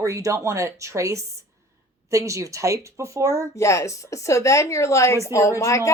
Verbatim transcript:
or you don't want to trace things you've typed before. Yes. So then you're like, oh my God.